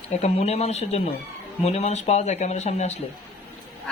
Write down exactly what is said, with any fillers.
একটা মনে মানুষের জন্য মনে মানুষ পাওয়া যায় ক্যামেরার সামনে আসলে?